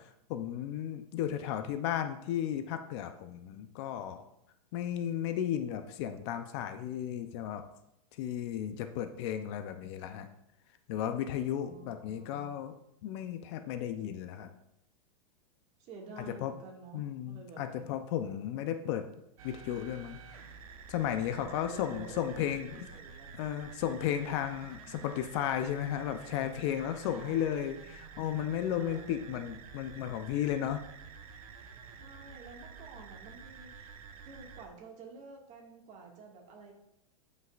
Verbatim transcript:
ผมอยู่แถวๆที่บ้านที่ภาคเหนือผมก็ไม่ไม่ได้ยินแบบเสียงตามสายที่จะแบบที่จะเปิดเพลงอะไรแบบนี้แล้วฮะหรือว่าวิทยุแบบนี้ก็ไม่แทบไม่ได้ยินแล้วครับเสียดายเหมือาจจะเพราะอนกันเนาะอืมอะไรแบบอาจจะเนี้ยเพราะผมไม่ได้เปิดวิทยุด้วยมั้งสมัยนี้เขาก็ส่งส่งเพลงเออส่งเพลงทาง Spotify ใช่ไหมฮะแบบแชร์เพลงแล้วส่งให้เลยโอ้มันไม่โรแมนติกเหมือนเหมันเหมือนของพี่เลยเนาะ ใช่แล้วเมื่อก่อนอ่ะบางทีคือกว่าเราจะเลิกกันกว่าจะแบบอะไร